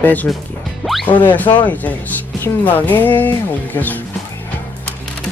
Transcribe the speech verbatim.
빼줄게요. 꺼내서 이제 식힌망에 옮겨줄 거예요.